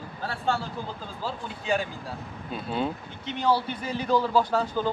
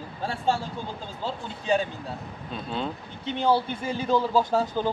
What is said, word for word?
Mana standart Cobalt'imiz bor, o'n ikki yarim mingdan. ikki ming olti yuz ellik dollar boshlanish to'lov